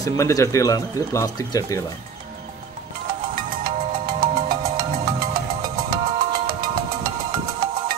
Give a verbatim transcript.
Cement ചട്ടികളാണ്, ഇത് plastic ചട്ടികളാണ്.